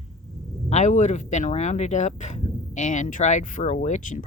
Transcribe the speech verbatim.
I would have been rounded up and tried for a witch and